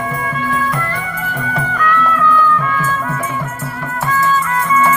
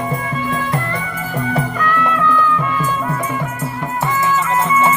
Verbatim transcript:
(no speech)